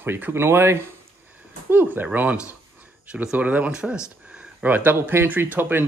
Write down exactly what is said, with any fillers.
While you're cooking away. Woo, that rhymes. Should have thought of that one first. All right, double pantry, top end